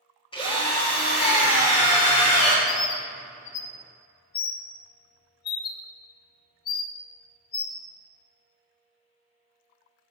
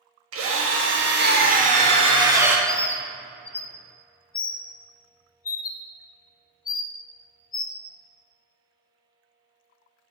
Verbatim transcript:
(no speech)